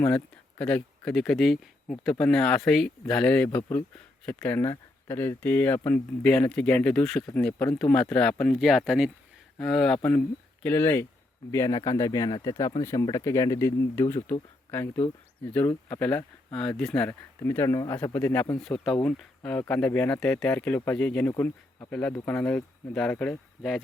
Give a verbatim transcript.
म्हणत कदा कधी कधी मुक्तपणे असंही झालेलं आहे भरपूर शेतकऱ्यांना, तर ते आपण बियाण्याची गॅरंटी देऊ शकत नाही. परंतु मात्र आपण जे हाताने आपण केलेलं आहे बियाणा कांदा बियाणा त्याचा आपण शंभर टक्के गॅरंटी दे देऊ शकतो, कारण की तो जरूर आपल्याला दिसणार. तर मित्रांनो, अशा पद्धतीने आपण स्वतःहून कांदा बियाणा तयार तयार केलं पाहिजे, जेणेकरून आपल्याला दुकानदाराकडे जायचं